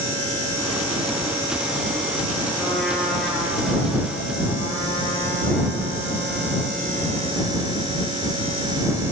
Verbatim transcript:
(no speech)